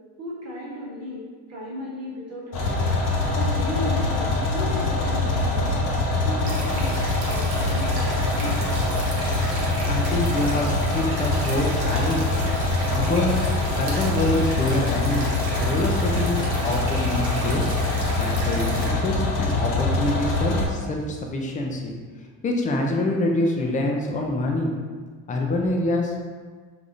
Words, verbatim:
who try to live primarily without a purpose. They live uh, without a direction, who try to survive without meaning. I think you have put that very time. Because urban world shows and rural settings offer more space, natural resources, and opportunities for self-sufficiency, which naturally reduce reliance on money. Urban areas